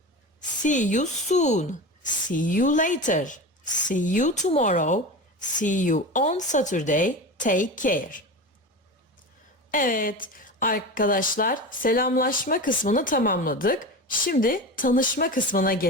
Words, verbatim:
See you soon. See you later. See you tomorrow. See you on Saturday. Take care. Evet arkadaşlar, selamlaşma kısmını tamamladık. Şimdi tanışma kısmına gelelim.